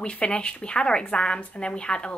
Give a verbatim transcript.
we finished, we had our exams, and then we had a